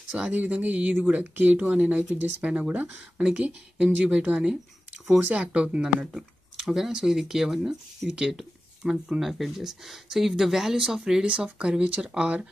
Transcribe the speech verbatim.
So అదేవిధంగా ఇది కూడా కే టూ అనే నైఫ్ ఎడ్జెస్ పైన కూడా మనకి ఎంజీ బై టూ అనే ఫోర్సే యాక్ట్ అవుతుంది అన్నట్టు. ఓకేనా. సో ఇది కే వన్, ఇది కే టూ మన two knife edges. So if the values of radius of curvature are